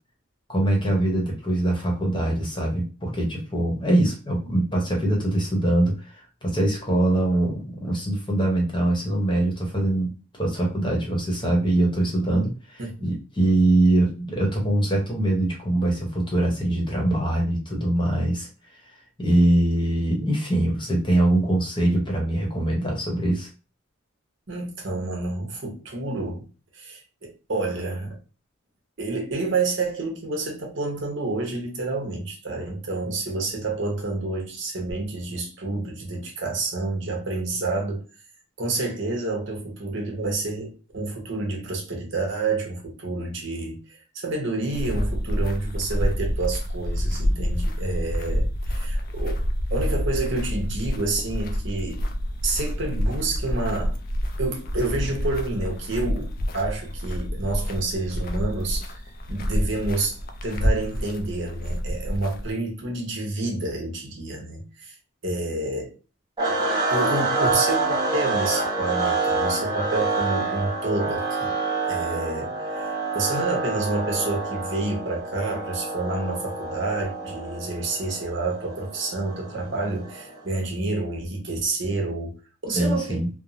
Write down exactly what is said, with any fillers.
como é que é a vida depois da faculdade, sabe? Porque, tipo, é isso. Eu passei a vida toda estudando, passei a escola, um, um ensino fundamental, um ensino médio, tô fazendo toda a faculdade, você sabe, e eu tô estudando. E, e eu tô com um certo medo de como vai ser o futuro, assim, de trabalho e tudo mais. E, enfim, você tem algum conselho para me recomendar sobre isso? Então, mano, o futuro, olha, ele, ele vai ser aquilo que você está plantando hoje, literalmente, tá? Então, se você está plantando hoje sementes de estudo, de dedicação, de aprendizado, com certeza o teu futuro ele vai ser um futuro de prosperidade, um futuro de sabedoria, um futuro onde você vai ter tuas coisas, entende? É, o- a única coisa que eu te digo, assim, é que sempre busque uma. Eu, eu vejo por mim, né? O que eu acho que nós, como seres humanos, devemos tentar entender, né? É uma plenitude de vida, eu diria, né? É, o, o, o seu papel nesse planeta, o seu papel como um todo aqui. É, você não é apenas uma pessoa que veio para cá para se formar numa faculdade, exercer, sei lá, a tua profissão, o teu trabalho, ganhar dinheiro, ou enriquecer, ou, ou sei Sim, lá o que sim.